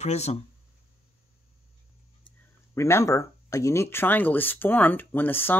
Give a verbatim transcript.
prism. Remember, a unique triangle is formed when the sum